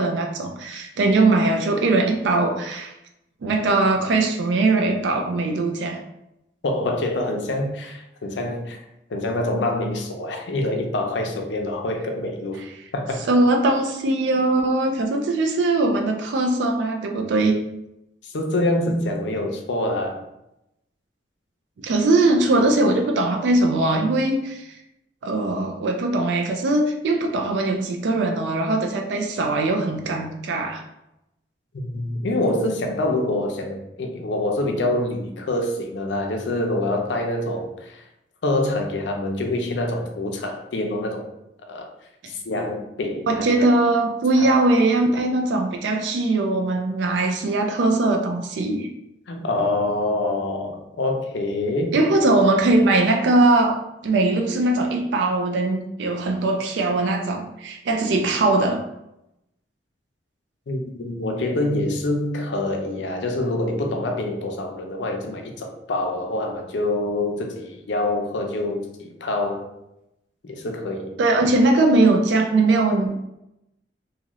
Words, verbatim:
的那种，等用买了就一人一包那个快速面，一人一包美露这样。我我觉得很像很像很像那种烂泥所哎，一人一包快手面，然后一个美露。什么东西哟、可是这就是我们的特色嘛，对不对？是这样子讲没有错啦。可是除了这些，我就不懂要带什么啊，因为呃，我也不懂诶，可是又不懂他们有几个人哦，然后等下带少了又很尴尬。因为我是想到，如果我想，因我我是比较旅客型的啦，就是如果要带那种特产给他们，就会去那种土产店哦，那种呃香饼啊、我觉得不要诶，要带那种比较具有我们马来西亚特色的东西。哦，OK。又或者我们可以买那个美露，是那种一包的，有很多条的那种，要自己泡的。嗯，我觉得也是可以啊。就是如果你不懂那边有多少人的话，你只买一整包的话，他们就自己要喝就自己泡，也是可以。对，而且那个没有酱，你没有